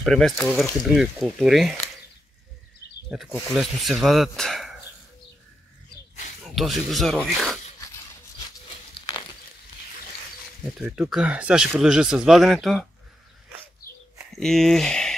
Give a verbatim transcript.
премествала върху други култури. Ето колко лесно се вадат. Този го зарових. Ето и тук. Сега ще продължа с ваденето и